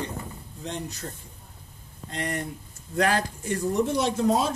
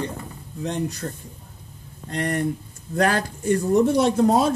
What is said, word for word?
ventricle. And that is a little bit like the margin.